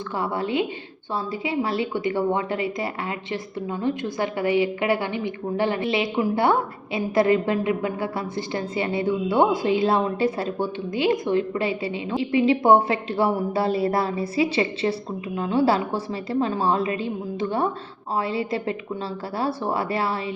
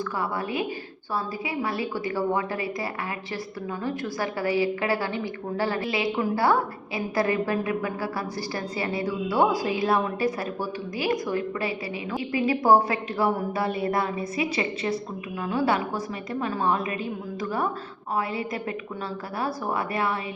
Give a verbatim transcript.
కావాలి. సో అందుకే మళ్ళీ కొద్దిగా వాటర్ అయితే యాడ్ చేస్తున్నాను. చూసారు కదా ఎక్కడ కానీ మీకు ఉండాలని లేకుండా ఎంత రిబ్బన్ రిబ్బన్గా కన్సిస్టెన్సీ అనేది ఉందో. సో ఇలా ఉంటే సరిపోతుంది. సో ఇప్పుడైతే నేను ఈ పిండి పర్ఫెక్ట్గా ఉందా లేదా అనేసి చెక్ చేసుకుంటున్నాను. దానికోసం అయితే మనం ఆల్రెడీ ముందుగా ఆయిల్ అయితే పెట్టుకున్నాం కదా. సో అదే ఆయిల్